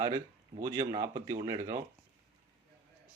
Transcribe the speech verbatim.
ஆறு பூஜ்ஜியம் நாற்பத்தி ஒன்று எடுக்கிறோம்.